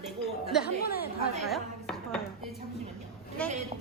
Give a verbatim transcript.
네, 한 번에 다 할까요? 좋아요. 네, 잠시만요. 네.